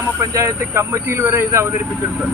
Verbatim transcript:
ഗ്രാമപഞ്ചായത്ത് കമ്മിറ്റിയിൽ വരെ ഇത് അവതരിപ്പിച്ചിട്ടുണ്ട്.